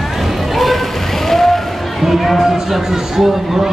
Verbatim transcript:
But now since that's a slow